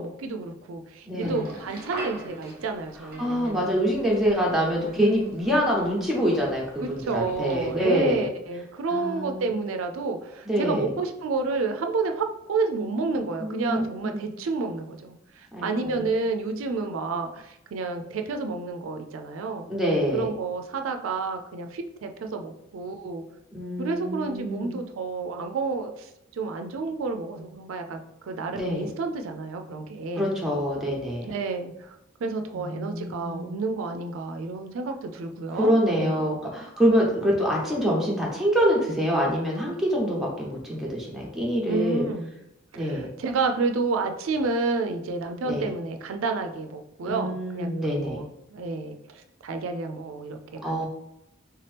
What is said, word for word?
먹기도 그렇고 이게 또 네. 반찬 냄새가 있잖아요 아 저희는. 맞아요. 음식 냄새가 나면 또 괜히 미안하고 눈치 보이잖아요 그분들한테. 그쵸. 네. 예. 그런 것 아. 때문에라도 제가 먹고 네. 싶은 거를 한 번에 확 꺼내서 못 먹는 거예요. 그냥 정말 음. 대충 먹는 거죠. 아이고. 아니면은 요즘은 막 그냥 데펴서 먹는 거 있잖아요. 그런 네. 거 사다가 그냥 휙 데펴서 먹고 그래서 그런지 몸도 음. 더 안 건 좀 안 좋은 걸 먹어서 그런가 약간 그 나름 네. 인스턴트잖아요 그런 게. 그렇죠. 네네. 네. 그래서 '더 에너지가 음. 없는 거 아닌가.' 이런 생각도 들고요. 그러네요. 그러니까 그러면 그래도 아침, 점심 다 챙겨는 드세요? 아니면 한 끼 정도밖에 못 챙겨 드시나요 끼니를? 음. 네. 제가 그래도 아침은 이제 남편 네. 때문에 간단하게 먹고요. 그냥 음 네네. 뭐 예 달걀이랑 뭐 이렇게 간 어.